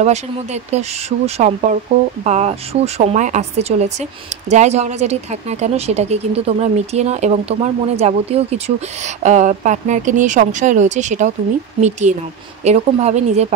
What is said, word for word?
ভালোবাসার মধ্যে একটা সুসম্পর্ক বা সুসময় আসতে চলেছে। যাই ঝগড়াঝাটি থাক না কেন সেটাকে কিন্তু তোমরা মিটিয়ে নাও এবং তোমার মনে যাবতীয় কিছু পার্টনারকে নিয়ে সংশয় রয়েছে সেটাও তুমি মিটিয়ে নাও। এরকমভাবে নিজের